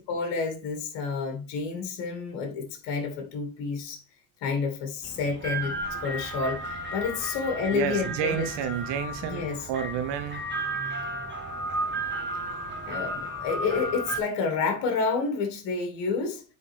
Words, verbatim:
called as this uh, Jane Sim. uh, It's kind of a two-piece kind of a set, and it's got a shawl, but it's so Yes, elegant for this. Jameson, Jameson Yes, for women. uh, i i- it's like a wraparound which they use.